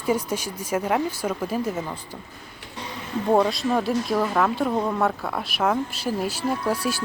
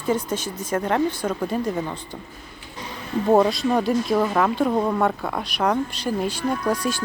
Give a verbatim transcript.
чотириста шістдесят грамів, сорок один дев'яносто. Борошно один кілограм, торгова марка Ашан, пшеничне, класичне